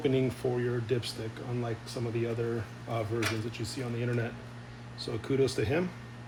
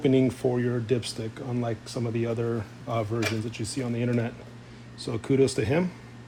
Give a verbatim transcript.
opening for your dipstick, unlike some of the other uh, versions that you see on the internet. So kudos to him.